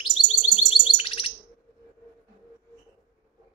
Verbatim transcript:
(no speech)